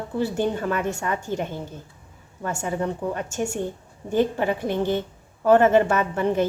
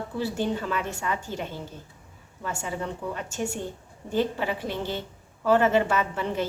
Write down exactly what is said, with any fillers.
कुछ दिन हमारे साथ ही रहेंगे व सरगम को अच्छे से देख परख लेंगे और अगर बात बन गई